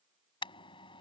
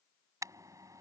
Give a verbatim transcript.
(no speech)